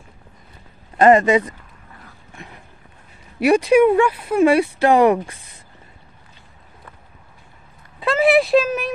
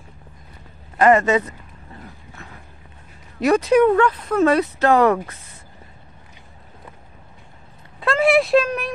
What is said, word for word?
Uh, there's... You're too rough for most dogs. Come here, Shimmy.